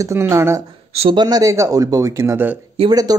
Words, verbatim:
നിന്നാണ് സുവർണരേഖ ഉത്ഭവിക്കുന്നത്. ഇവിടെ